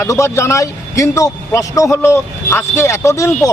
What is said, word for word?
সাধুবাদ জানাই। কিন্তু প্রশ্ন হলো আজকে এতদিন পর